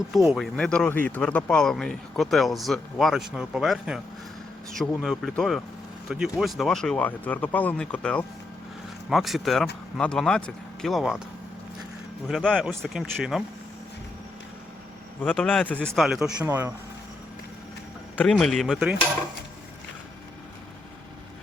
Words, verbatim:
Готовий, недорогий, твердопаливний котел з варочною поверхнею, з чугунною плитою. Тоді ось до вашої уваги твердопаливний котел Maxiterm на дванадцять кіловат. Виглядає ось таким чином. Виготовляється зі сталі товщиною три міліметри.